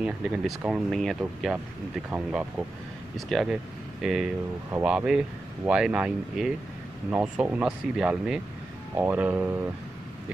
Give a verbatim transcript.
है, लेकिन डिस्काउंट नहीं है तो क्या दिखाऊंगा आपको। इसके आगे हवावे वाई नाइन ए नौ सौ उनासी रियाल में और